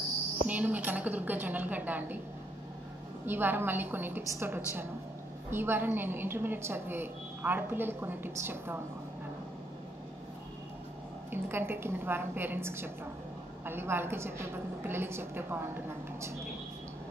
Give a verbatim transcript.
నేను మీ కనకదుర్గ జొన్నలగడ్డ అండి. ఈ వారం మళ్ళీ కొన్ని టిప్స్ తోటి వచ్చాను. ఈ వారం నేను ఇంటర్మీడియట్ చదివే ఆడపిల్లలకు కొన్ని టిప్స్ చెప్తా అనుకుంటున్నాను. ఎందుకంటే కిందటి వారం పేరెంట్స్కి చెప్పాను, మళ్ళీ వాళ్ళకి చెప్పే బదులు పిల్లలకి చెప్తే బాగుంటుంది అనిపించింది.